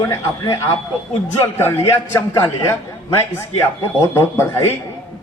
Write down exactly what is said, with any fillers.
उन्होंने अपने आप को उज्जवल कर लिया, चमका लिया। मैं इसकी आपको बहुत बहुत बधाई